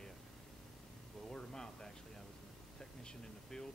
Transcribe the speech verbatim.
Yeah. Well, word of mouth, actually. I was a technician in the field.